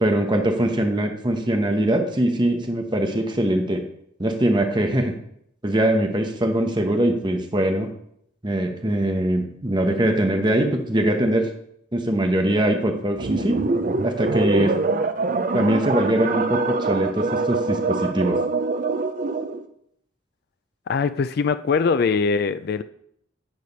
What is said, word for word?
pero en cuanto a funciona- funcionalidad, sí, sí, sí me pareció excelente. Lástima que pues ya en mi país es algo inseguro y pues bueno, eh, eh, lo dejé de tener de ahí, pues llegué a tener en su mayoría iPod Touch y sí, hasta que también se volvieron un poco obsoletos estos dispositivos. Ay, pues sí me acuerdo de,